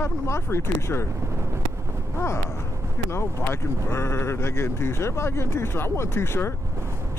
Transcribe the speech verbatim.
What happened to my free t-shirt? Ah, you know, Biking Bird, they getting t-shirt. Everybody getting t-shirt. I want a t-shirt.